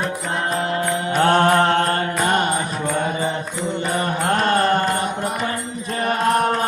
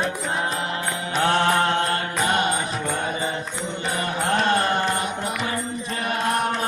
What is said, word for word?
नाश्वर सुलहा प्रपंच